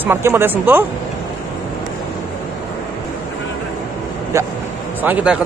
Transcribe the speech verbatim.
Smartnya pada sentuh. Ya, sekarang kita